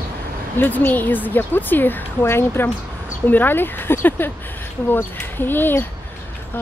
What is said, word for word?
людьми из Якутии. Ой, они прям умирали. Вот. И